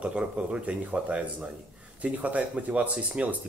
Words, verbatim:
у которых, у которых у тебя не хватает знаний. Тебе не хватает мотивации и смелости